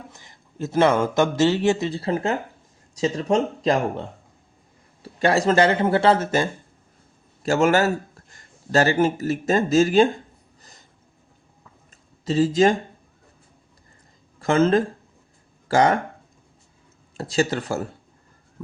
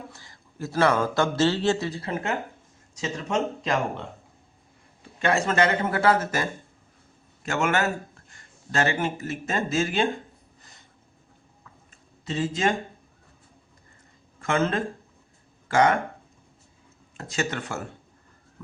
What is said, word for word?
इतना हो, तब दीर्घीय त्रिज्यखंड का क्षेत्रफल क्या होगा। तो क्या इसमें डायरेक्ट हम घटा देते हैं, क्या बोल रहा है, डायरेक्ट लिखते हैं दीर्घीय त्रिज्यखंड का क्षेत्रफल